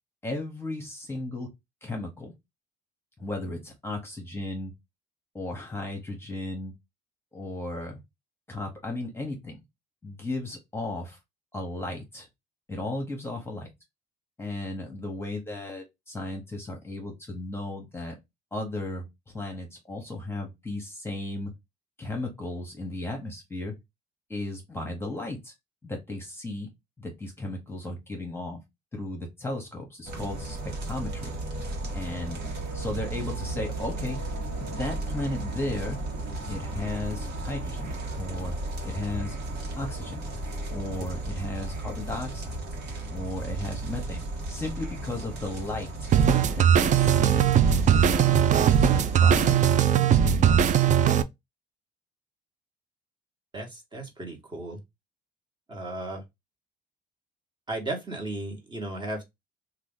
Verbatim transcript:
Every single chemical, whether it's oxygen or hydrogen or copper, I mean, anything, gives off a light. It all gives off a light. And the way that scientists are able to know that other planets also have these same chemicals in the atmosphere is by the light that they see that these chemicals are giving off through the telescopes. It's called spectrometry. And so they're able to say, okay, that planet there, it has hydrogen, or it has oxygen, or it has carbon dioxide, or it has methane, simply because of the light. That's that's pretty cool. Uh, I definitely, you know, have